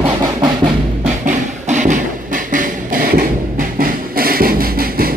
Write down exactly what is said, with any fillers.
(no speech)